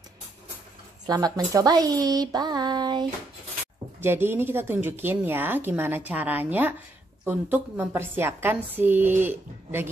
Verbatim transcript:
Selamat mencobai, bye. Jadi ini kita tunjukin ya gimana caranya untuk mempersiapkan si daging